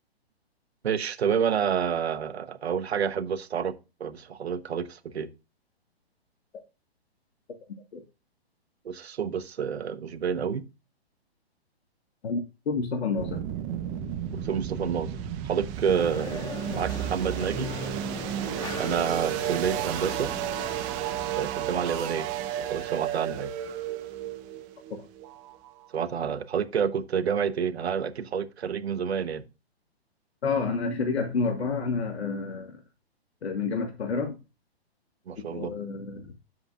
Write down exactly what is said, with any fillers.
ماشي تمام. انا اول حاجه احب بس اتعرف بس حضرتك حضرتك اسمك ايه؟ بس الصوت بس آه، مش باين قوي. أنا دكتور مصطفى الناظر. دكتور مصطفى الناظر. حضرتك آه، معاك محمد ناجي. انا في كليه هندسه آه، في الجامعه اليابانيه. حضرتك سمعت عنها إيه؟ سمعت عنها. حضرتك كنت جامعه ايه؟ انا عارف اكيد حضرتك خريج من زمان يعني. اه انا خريج ألفين وأربعة. انا آه، من جامعه القاهره. ما شاء الله.